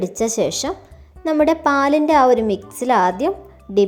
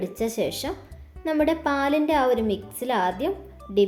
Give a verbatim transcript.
പിടിച്ച ശേഷം നമ്മുടെ പാലിൻ്റെ ആ ഒരു മിക്സിൽ ആദ്യം